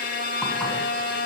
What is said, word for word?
(no speech)